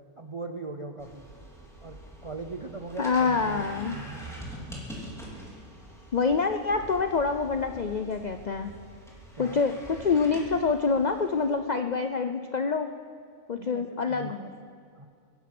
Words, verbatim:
अब बोर भी हो गया हो काफ़ी और कॉलेज भी खत्म हो गया। हाँ वही ना, लेकिन यार तुम्हें थोड़ा वो करना चाहिए, क्या कहते हैं, कुछ कुछ यूनिक सा सोच लो ना, कुछ मतलब साइड बाय साइड कुछ कर लो, कुछ अलग।